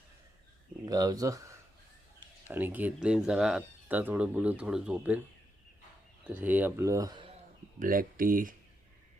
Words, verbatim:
गावचं आणि घेतले जरा आत्ता थोडं बोलू थोडं झोपेन. तर हे आपलं ब्लॅक टी